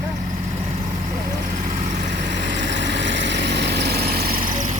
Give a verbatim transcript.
(no speech)